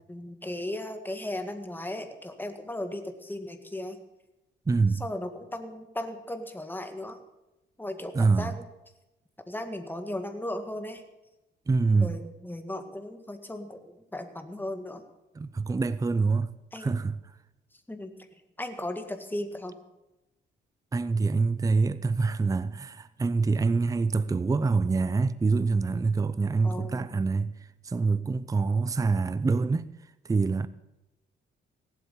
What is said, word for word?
Ừ, cái ờ, cái hè năm ngoái ấy, kiểu em cũng bắt đầu đi tập gym này kia ấy. Ừ. Sau rồi nó cũng tăng tăng cân trở lại nữa, rồi kiểu Ờ. cảm giác cảm giác mình có nhiều năng lượng hơn ấy, Ừ. người người ngọn cũng hơi trông cũng khỏe khoắn hơn nữa. Và cũng đẹp hơn đúng không? Anh anh có đi tập gym không? Anh thì anh thấy căn bản là anh thì anh hay tập kiểu workout ở nhà ấy. Ví dụ chẳng hạn như kiểu nhà anh Ồ. có tạ này, xong rồi cũng có xà đơn ấy, thì là